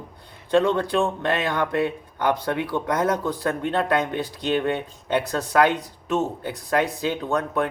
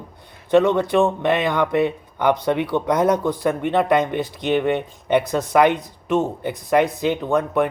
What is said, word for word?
चलो बच्चों, मैं यहाँ पे आप सभी को पहला क्वेश्चन बिना टाइम वेस्ट किए हुए exercise two exercise set one point